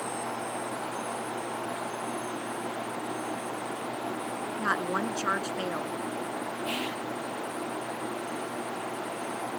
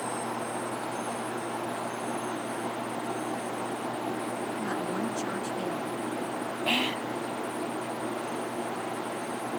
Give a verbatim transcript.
Not one charge failed. Man.